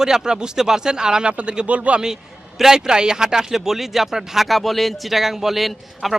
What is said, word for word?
করি আপনারা বুঝতে পারছেন। আর আমি আপনাদেরকে বলবো, আমি প্রায় প্রায় হাটে আসলে বলি যে আপনারা ঢাকা বলেন, চিটাগাং বলেন, আমরা